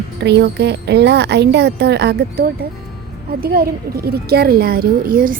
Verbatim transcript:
Tree ഒക്കെ ഉള്ള അതിൻ്റെ അകത്തോ അകത്തോട്ട് അധികം ആരും ഇരിക്കാറില്ല. ഒരു ഈ ഒരു